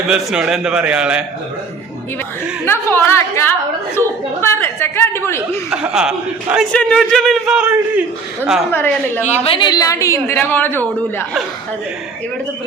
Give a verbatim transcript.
ബസ്സിനോട് എന്താ പറയാളെ ഇവനില്ലാണ്ട് ഇന്ദിര കോളേജ് ഓടൂല.